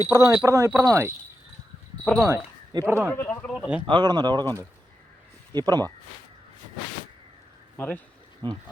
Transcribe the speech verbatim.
ഇപ്പുറത്ത് ഇപ്പുറത്ത് ഇപ്പുറത്ത് മതി ഇപ്പുറത്ത് മതി ഇപ്പുറത്ത് മതി അവിടെ കിടന്നുണ്ട് അവിടെ കിടന്നുണ്ട് ഇപ്പുറം വാ മാറി